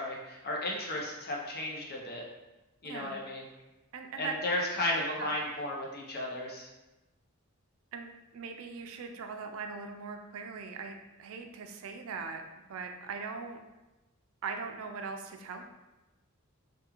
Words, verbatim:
our interests have changed a bit. You yeah. know what I mean? And, and, and there's kind of a line born with each other's. And maybe you should draw that line a little more clearly. I hate to say that, but I don't, I don't know what else to tell